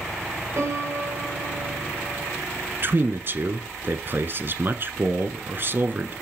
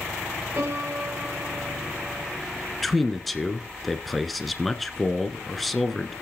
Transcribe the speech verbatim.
Between the two, they place as much gold or silver